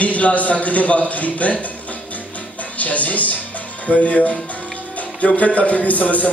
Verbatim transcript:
La asta câteva clipe și a zis? Păi, eu cred că ar trebui să lăsăm